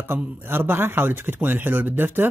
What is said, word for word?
رقم أربعة حاولوا تكتبون الحلول بالدفتر.